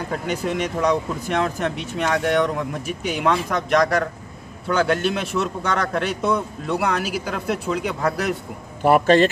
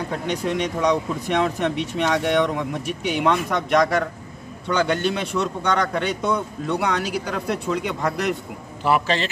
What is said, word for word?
कटने से उन्हें थोड़ा कुर्सियाँ वर्सियाँ बीच में आ गए और मस्जिद के इमाम साहब जाकर थोड़ा गली में शोर पुकारा करे तो लोग आने की तरफ से छोड़ के भाग गए उसको। तो आपका ये